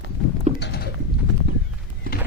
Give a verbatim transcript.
(no speech)